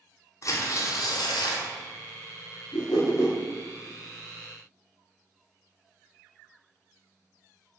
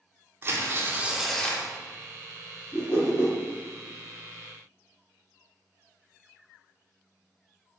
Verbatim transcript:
(no speech)